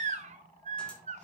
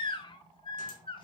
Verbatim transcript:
(no speech)